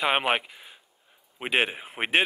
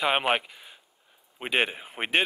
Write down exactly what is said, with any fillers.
time like, we did it. We did